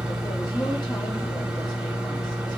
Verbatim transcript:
There was no telling what was being done.